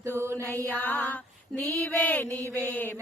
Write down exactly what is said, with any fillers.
భక్తునయ్యా నీవే నీవే